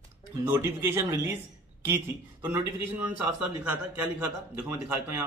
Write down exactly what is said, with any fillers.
Notification release की थी। तो नोटिफिकेशन उन्होंने साफ साफ लिखा था, क्या लिखा था देखो मैं दिखाता हूँ यहाँ